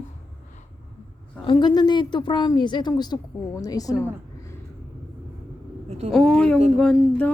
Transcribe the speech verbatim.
Ang ganda nito, promise. Itong gusto ko na isa. Ito, oh, yung ganda.